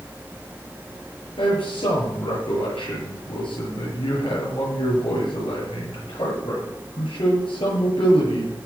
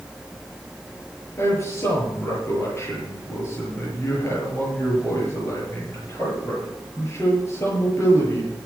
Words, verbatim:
I have some recollection, Wilson, that you had among your boys a lad named Cartwright, who showed some ability